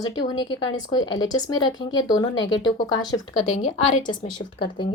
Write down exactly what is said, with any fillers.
Positive होने के कारण इसको एल एच एस में रखेंगे, दोनों नेगेटिव को कहाँ शिफ्ट कर देंगे, आर एच एस में शिफ्ट कर देंगे।